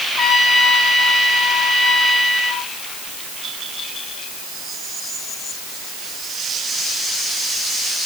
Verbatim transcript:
(no speech)